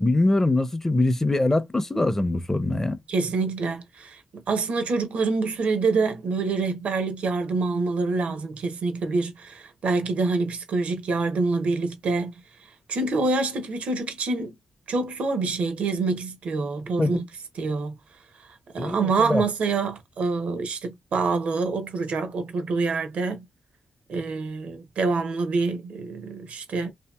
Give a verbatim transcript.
Bilmiyorum nasıl, çünkü birisi bir el atması lazım bu soruna ya. Kesinlikle. Aslında çocukların bu sürede de böyle rehberlik yardımı almaları lazım. Kesinlikle bir, belki de hani psikolojik yardımla birlikte. Çünkü o yaştaki bir çocuk için çok zor bir şey. Gezmek istiyor, Evet. tozmak istiyor. Ee, Şeyi Ama mesela masaya e, işte bağlı oturacak, oturduğu yerde e, devamlı bir e, işte